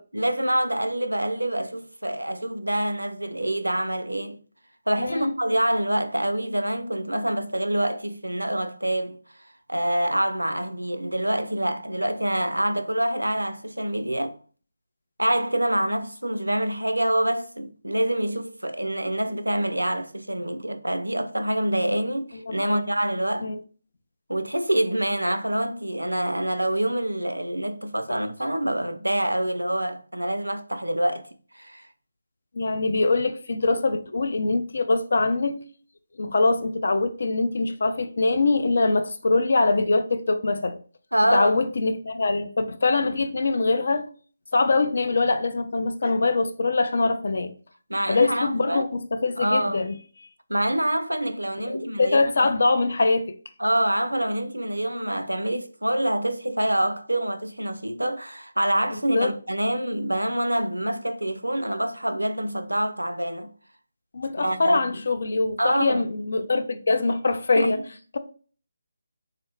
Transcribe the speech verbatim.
لازم اقعد اقلب اقلب اشوف اشوف ده نزل ايه، ده عمل ايه. فبحس انها امم. مضيعة للوقت قوي. زمان كنت مثلا بستغل وقتي في ان اقرا كتاب، آه، اقعد مع اهلي. دلوقتي لا، دلوقتي انا قاعدة كل واحد قاعد على السوشيال ميديا، قاعد كده مع نفسه مش بيعمل حاجة، هو بس لازم يشوف ان الناس بتعمل ايه على السوشيال ميديا. فدي اكتر حاجة مضايقاني، ان هي مضيعة للوقت. مم. وتحسي ادمان، عارفه لو انت، انا انا لو يوم ال- النت فصل مثلا ببقى متضايقه قوي، اللي هو انا لازم افتح دلوقتي. يعني بيقولك في دراسة بتقول ان انت غصب عنك خلاص انت اتعودتي ان انت مش هتعرفي تنامي الا لما تسكرولي على فيديوهات تيك توك مثلا. اه. اتعودتي انك تنامي عليه، ففعلا لما تيجي تنامي من غيرها صعب قوي تنامي، اللي هو لا لازم افضل ماسكه الموبايل واسكرول عشان اعرف انام. مع فده ان اسلوب برضو عارفه. مستفز اه. جدا. مع ان عارفه انك لو نمتي من غير ثلاث ساعات ما، ضاعوا من حياتك. اه عارفه لو نمتي من غير ما تعملي سكرول هتصحي فايقه اكتر وهتصحي نشيطه. على عكس اني لما بالظبط. بنام بنام وانا ماسكه التليفون، انا بصحى بجد مصدعه وتعبانه. ف... ومتأخرة عن شغلي وصاحية اه. م- ضرب الجزمة حرفيا.